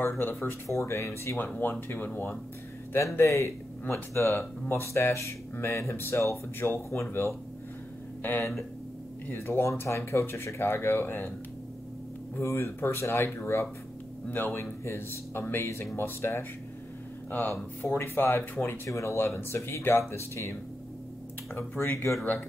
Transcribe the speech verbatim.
for the first four games. He went one, two, and one. Then they went to the mustache man himself, Joel Quenneville, and he's the longtime coach of Chicago, and who the person I grew up knowing his amazing mustache. Um, forty-five, twenty-two, and eleven. So he got this team a pretty good record.